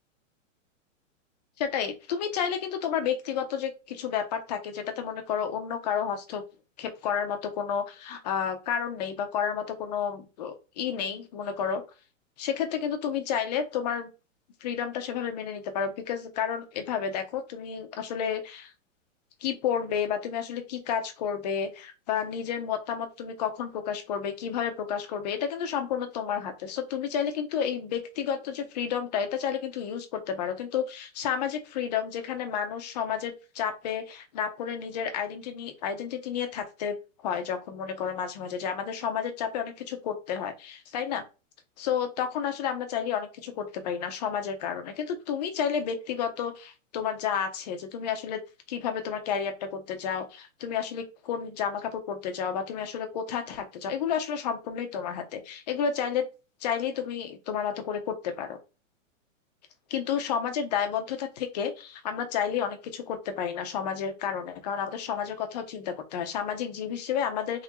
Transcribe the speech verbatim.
সেটাই। তুমি চাইলে কিন্তু তোমার ব্যক্তিগত যে কিছু ব্যাপার থাকে যেটাতে মনে করো অন্য কারো হস্তক্ষেপ করার মতো কোনো আহ কারণ নেই বা করার মতো কোনো ই নেই মনে করো, সেক্ষেত্রে কিন্তু তুমি চাইলে তোমার ফ্রিডমটা সেভাবে মেনে নিতে পারো। বিকজ কারণ এভাবে দেখো তুমি আসলে কি পড়বে বা তুমি আসলে কি কাজ করবে বা নিজের মতামত তুমি কখন প্রকাশ করবে কিভাবে প্রকাশ করবে এটা কিন্তু সম্পূর্ণ তোমার হাতে। সো তুমি চাইলে কিন্তু এই ব্যক্তিগত যে ফ্রিডমটা এটা চাইলে কিন্তু ইউজ করতে পারো, কিন্তু সামাজিক ফ্রিডম যেখানে মানুষ সমাজের চাপে না পড়ে নিজের আইডেন্টিটি আইডেন্টিটি নিয়ে থাকতে হয়, যখন মনে করো মাঝে মাঝে যে আমাদের সমাজের চাপে অনেক কিছু করতে হয়, তাই না? সো তখন আসলে আমরা চাইলে অনেক কিছু করতে পারি না সমাজের কারণে, কিন্তু তুমি চাইলে ব্যক্তিগত তোমার যা আছে যে তুমি আসলে কিভাবে তোমার ক্যারিয়ারটা করতে চাও, তুমি আসলে কোন জামা কাপড় পরতে চাও বা তুমি আসলে কোথায় থাকতে চাও, এগুলো আসলে সম্পূর্ণই তোমার হাতে। এগুলো চাইলে চাইলেই তুমি তোমার মতো করে করতে পারো। কিন্তু সমাজের দায়বদ্ধতা থেকে আমরা চাইলেই অনেক কিছু করতে পারি না সমাজের কারণে, কারণ আমাদের সমাজের কথাও চিন্তা করতে হয়। সামাজিক জীব হিসেবে আমাদের